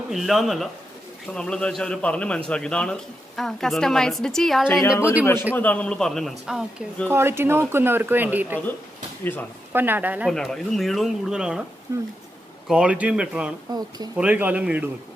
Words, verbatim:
ഇല്ല എന്നല്ല, പക്ഷെ നമ്മളെന്താ വെച്ചാൽ അവർ പറഞ്ഞ് മനസ്സിലാക്കി ഇതാണ് കസ്റ്റമൈസ്ഡ് ചെയ്യാനുള്ള ബുദ്ധിമുട്ട്, ഇതാണ് നമ്മൾ പറഞ്ഞ് മനസ്സിലാക്കി. ക്വാളിറ്റി നോക്കുന്നവർക്ക് വേണ്ടിയിട്ട് അത് ഈ സാധനം പൊന്നാട പൊന്നാട ഇത് നീളവും കൂടുതലാണ്, ക്വാളിറ്റിയും ബെറ്റർ ആണ്, കുറെ കാലം വീട് നിൽക്കും.